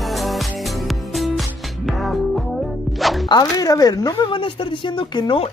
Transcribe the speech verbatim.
A ver, a ver, no me van a estar diciendo que no